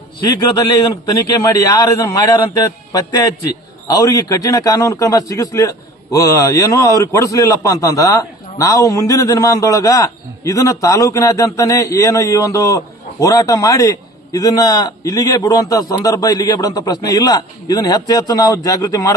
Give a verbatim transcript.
ಶೀಘ್ರದಲ್ಲೇ ಇದನ್ನು ತನಿಖೆ ಮಾಡಿ ಯಾರು ಇದನ್ನು ಮಾಡ್ಯಾರಂತ ಪತ್ತೆ ಹಚ್ಚಿ ಅವರಿಗೆ ಕಠಿಣ ಕಾನೂನು ಕ್ರಮ ಸಿಗಿಸ್ಲಿ ಏನು ಅವ್ರಿಗೆ ಕೊಡಿಸ್ಲಿಲ್ಲಪ್ಪ ಅಂತಂದ್ರ ನಾವು ಮುಂದಿನ ದಿನಮಾನದೊಳಗ ಇದನ್ನ ತಾಲೂಕಿನಾದ್ಯಂತಾನೆ ಏನು ಈ ಒಂದು ಹೋರಾಟ ಮಾಡಿ ಇದನ್ನ ಇಲ್ಲಿಗೆ ಬಿಡುವಂತ ಸಂದರ್ಭ ಇಲ್ಲಿಗೆ ಬಿಡುವಂತ ಪ್ರಶ್ನೆ ಇಲ್ಲ. ಇದನ್ನ ಹೆಚ್ಚು ಹೆಚ್ಚು ನಾವು ಜಾಗೃತಿ